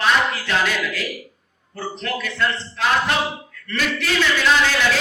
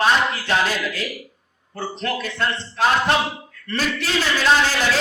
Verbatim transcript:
पार की जाने लगे, पुरखों के संस्कार सब मिट्टी में मिलाने लगे।